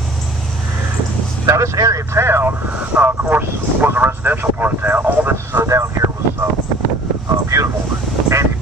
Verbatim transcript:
Now this area of town, uh, of course, was a residential part of town. All this uh, down here was uh, uh, beautiful